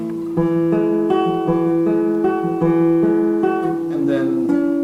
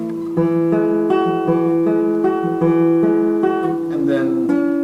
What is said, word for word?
And then